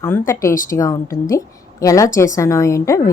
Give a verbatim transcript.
అంత టేస్టీగా ఉంటుంది. ఎలా చేశానో ఏంటో